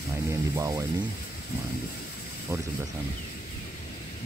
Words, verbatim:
Nah ini yang di bawah ini mandi. Oh di sebelah sana.